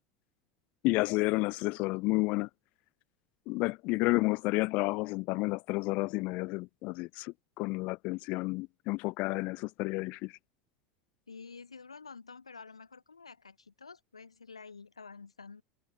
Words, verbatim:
Y ya se dieron las tres horas, muy buena. La yo creo que me gustaría trabajo sentarme las tres horas y media así así s con la atención enfocada en eso estaría difícil. Sí, sí dura un montón, pero a lo mejor como de a cachitos puedes irle ahí avanzando.